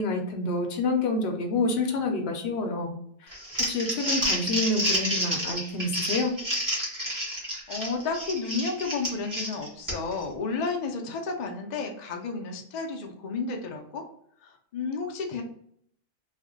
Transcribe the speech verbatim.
아이템도 친환경적이고 실천하기가 쉬워요. 혹시 최근 관심 있는 브랜드나 아이템 있으세요? 어, 딱히 눈여겨본 브랜드는 없어. 온라인에서 찾아봤는데 가격이나 스타일이 좀 고민되더라고. 음, 혹시